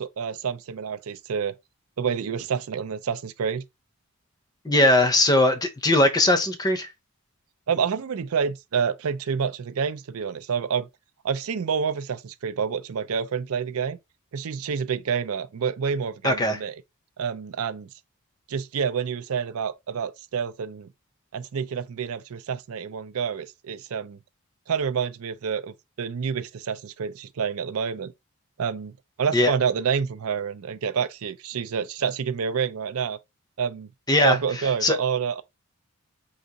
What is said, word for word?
uh, some similarities to the way that you assassinate on Assassin's Creed. Yeah. So, uh, do you like Assassin's Creed? Um, I haven't really played uh, played too much of the games, to be honest. I've, I've I've seen more of Assassin's Creed by watching my girlfriend play the game, because she's she's a big gamer, way, way more of a gamer okay. than me. Um, and just yeah, when you were saying about about stealth and and sneaking up and being able to assassinate in one go, it's it's um kind of reminds me of the of the newest Assassin's Creed that she's playing at the moment. Um, I'll have to yeah. find out the name from her and, and get back to you, because she's uh, she's actually giving me a ring right now. Um, yeah, I've got to go. So... I'll, uh,